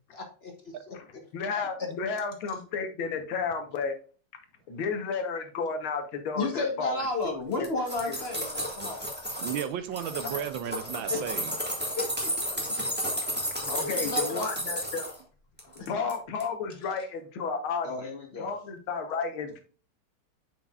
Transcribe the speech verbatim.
You have you have some states in the town, but this letter is going out to those. You said not all of them. Which ones are saved? Yeah, which one of the brethren is not saved? Okay, the one that the, Paul Paul was writing to an audience. Oh, Paul is not writing